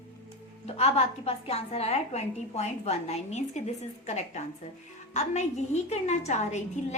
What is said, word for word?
तो अब आपके पास क्या आंसर आ रहा है, twenty point one nine, means कि दिस इज करेक्ट आंसर। अब मैं यही करना चाह रही थी,